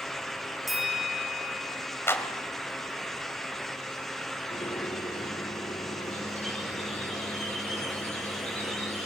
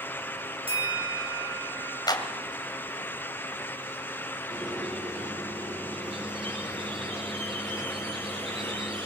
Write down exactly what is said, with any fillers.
(no speech)